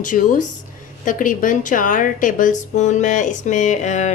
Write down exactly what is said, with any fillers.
juice तकरीबन चार tablespoon मैं इसमें